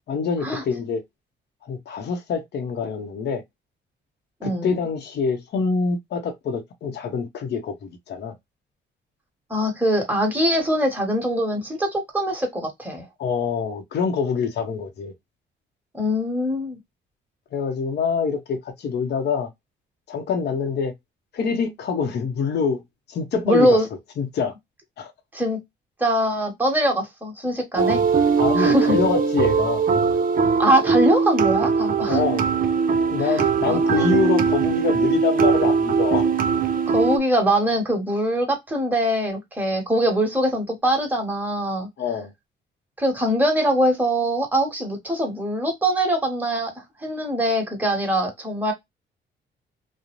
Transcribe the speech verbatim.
완전히 그때 이제 한 다섯 살 때인가였는데 그때 응. 당시에 손바닥보다 조금 작은 크기의 거북이 있잖아. 아, 그 아기의 손에 작은 정도면 진짜 조그맸을 것 같아. 어, 그런 거북이를 잡은 거지. 음, 그래가지고 막 이렇게 같이 놀다가 잠깐 났는데 페리릭 하고 물로 진짜 빨리 물로 갔어. 진짜. 진짜 떠내려갔어, 순식간에. 아니, 달려갔지, 얘가. 아, 달려간 거야? 어, 난, 난 그 이후로 거북이가 느리단 말을 안 믿어. 거북이가 나는 그 물 같은데 이렇게 거북이가 물 속에선 또 빠르잖아. 어, 그래서 강변이라고 해서 아 혹시 놓쳐서 물로 떠내려갔나 했는데 그게 아니라 정말